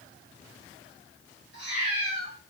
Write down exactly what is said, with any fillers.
(no speech)